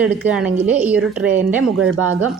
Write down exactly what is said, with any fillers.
എടുക്കുകയാണെങ്കിൽ ഈ ഒരു ട്രേൻ്റെ മുകൾ ഭാഗം